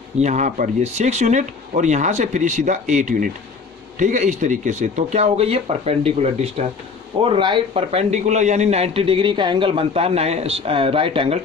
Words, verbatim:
यहाँ पर ये सिक्स यूनिट और यहाँ से फिर सीधा एट यूनिट, ठीक है, इस तरीके से। तो क्या हो गई ये परपेंडिकुलर डिस्टेंस। और राइट परपेंडिकुलर यानी नाइन्टी डिग्री का एंगल बनता है राइट एंगल